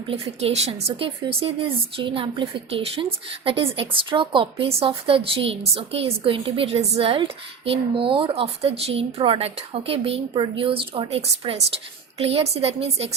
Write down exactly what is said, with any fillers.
amplifications. Okay, if you see these gene amplifications, that is extra copies of the genes, okay, is going to be result in more of the gene product, okay, being produced or expressed. Clear? See, that means extra